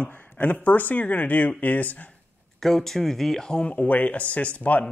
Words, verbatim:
And the first thing you're going to do is go to the Home Away Assist button.